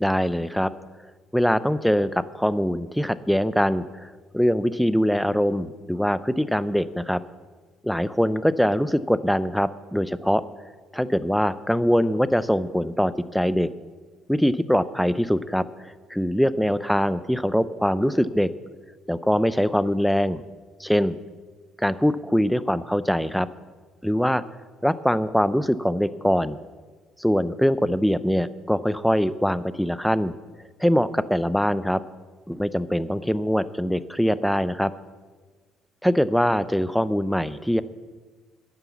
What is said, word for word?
ได้เลยครับเวลาต้องเจอกับข้อมูลที่ขัดแย้งกันเรื่องวิธีดูแลอารมณ์หรือว่าพฤติกรรมเด็กนะครับหลายคนก็จะรู้สึกกดดันครับโดยเฉพาะถ้าเกิดว่ากังวลว่าจะส่งผลต่อจิตใจเด็กวิธีที่ปลอดภัยที่สุดครับคือเลือกแนวทางที่เคารพความรู้สึกเด็กแล้วก็ไม่ใช้ความรุนแรงเช่นการพูดคุยด้วยความเข้าใจครับหรือว่ารับฟังความรู้สึกของเด็กก่อนส่วนเรื่องกฎระเบียบเนี่ยก็ค่อยๆวางไปทีละขั้นให้เหมาะกับแต่ละบ้านครับไม่จำเป็นต้องเข้มงวดจนเด็กเครียดได้นะครับถ้าเกิดว่าเจอข้อมูลใหม่ที่